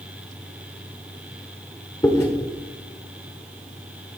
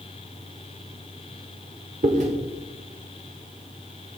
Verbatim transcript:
(no speech)